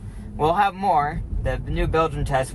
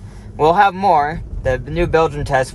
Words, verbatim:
We'll have more. The new Belgian test